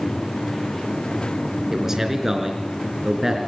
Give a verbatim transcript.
It was heavy going, though Beth